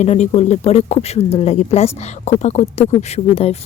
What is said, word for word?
ননি করলে পরে খুব সুন্দর লাগে, প্লাস খোপা করতে খুব সুবিধা হয়।